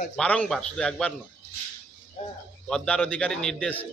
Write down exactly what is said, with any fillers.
বারংবার, শুধু একবার নয়, গদ্দার অধিকারী নির্দেশ